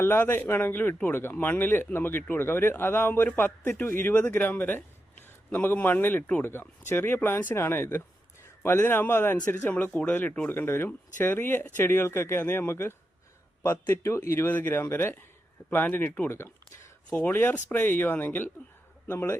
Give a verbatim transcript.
അല്ലാതെ വേണമെങ്കിലും ഇട്ട് കൊടുക്കാം, മണ്ണിൽ നമുക്ക് ഇട്ട് കൊടുക്കാം. ഒരു അതാകുമ്പോൾ ഒരു പത്ത് ടു ഇരുപത് ഗ്രാം വരെ നമുക്ക് മണ്ണിൽ ഇട്ട് കൊടുക്കാം. ചെറിയ പ്ലാന്റ്സിനാണ് ഇത്. വലുതിനാകുമ്പോൾ അതനുസരിച്ച് നമ്മൾ കൂടുതൽ ഇട്ട് കൊടുക്കേണ്ടി വരും. ചെറിയ ചെടികൾക്കൊക്കെ ആണെങ്കിൽ നമുക്ക് പത്ത് ടു ഇരുപത് ഗ്രാം വരെ പ്ലാന്റിന് ഇട്ട് കൊടുക്കാം. ഫോളിയർ സ്പ്രേ ചെയ്യുകയാണെങ്കിൽ നമ്മൾ